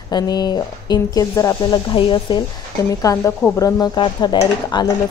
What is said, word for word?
आणि in case जर आपल्याला घाई असेल तर मी कांदा खोबरं न काढता डायरेक्ट आलं